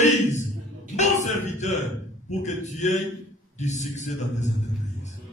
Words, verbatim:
Mon serviteur, pour que tu aies du succès dans tes entreprises.